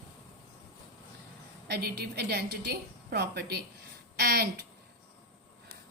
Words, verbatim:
additive identity property. And